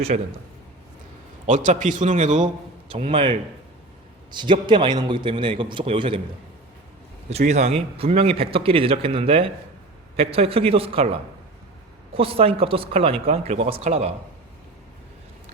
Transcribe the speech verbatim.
주셔야 된다. 어차피 수능에도 정말 지겹게 많이 나온 거기 때문에 이거 무조건 외우셔야 됩니다. 주의사항이 분명히 벡터끼리 대적했는데 벡터의 크기도 스칼라, 코사인 값도 스칼라니까 결과가 스칼라다.